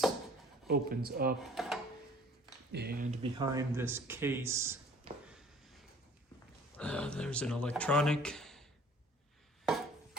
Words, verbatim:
opens up, and behind this case uh, there's an electronic